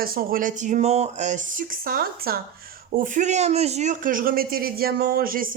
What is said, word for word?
façon relativement euh, succincte. Au fur et à mesure que je remettais les diamants, j'ai